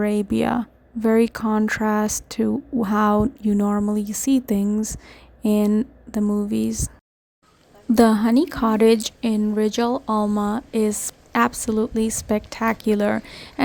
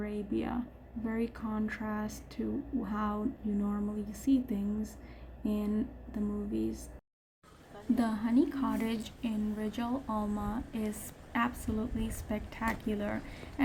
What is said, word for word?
Arabia. Very contrast to how you normally see things in the movies. The Honey Cottage in Rijal Alma is absolutely spectacular.